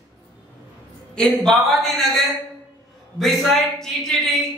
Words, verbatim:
in Bhavani Nagar beside T T D